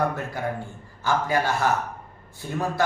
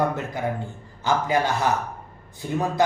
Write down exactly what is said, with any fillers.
आंबेडकरांनी आपल्याला हा श्रीमंत